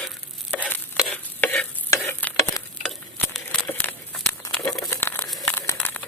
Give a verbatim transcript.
(no speech)